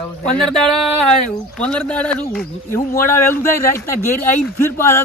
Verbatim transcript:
પંદર દાડા પંદર દાડા એવું મોડા વહેલું થાય રાતના ઘેર આવીને ફીર પાછા